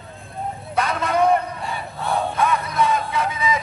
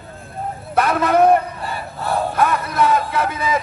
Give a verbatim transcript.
তার মানে